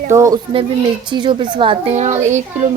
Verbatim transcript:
तो उसमें भी मिर्ची जो पिसवाते हैं और एक किलो